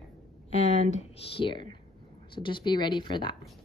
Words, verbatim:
and here. So just be ready for that.